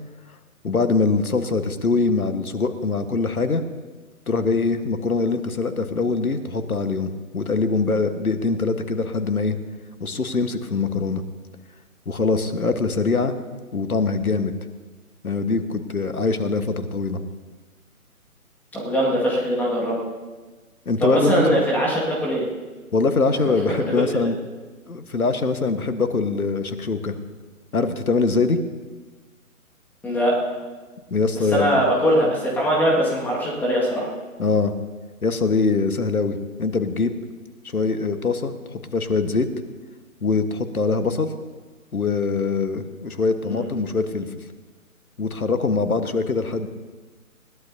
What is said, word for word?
وبعد ما الصلصه تستوي مع السجق ومع كل حاجه تروح جاي ايه المكرونه اللي انت سلقتها في الاول دي تحطها عليهم وتقلبهم بقى دقيقتين تلاتة كده لحد ما ايه الصوص يمسك في المكرونه وخلاص. اكله سريعه وطعمها جامد يعني، دي كنت عايش عليها فتره طويله. طب جامده فشخ دي، انا هجربها. انت طب بقى مثلا في العشاء بتاكل ايه؟ والله في العشاء بحب مثلا في العشاء مثلا بحب اكل شكشوكه. عارف تتعمل ازاي دي لا يا بس اسطى؟ انا باكلها، بس طعمها جامد، بس ما اعرفش الطريقه صراحه. اه يا اسطى دي سهله قوي. انت بتجيب شويه طاسه تحط فيها شويه زيت وتحط عليها بصل و- وشويه طماطم امم وشويه فلفل وتحركهم مع بعض شويه كده لحد